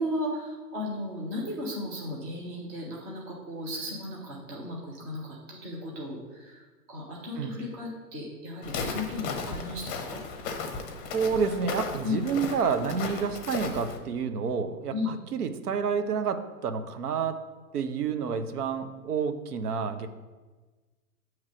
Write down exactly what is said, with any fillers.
は、あの、何がそもそも原因でなかなかこう進まなかった、うまくいかなかったということが、後々振り返ってやはり自分でも分かりましたか？そうですね、やっぱ自分が何がしたいのかっていうのを、やっぱはっきり伝えられてなかったのかなっていうのが一番大きなげ